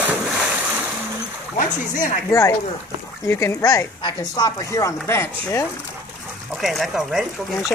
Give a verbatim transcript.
Once she's in, I can right. hold her. You can, right. I can stop her here on the bench. Yeah. Okay, let's go. Ready? Go get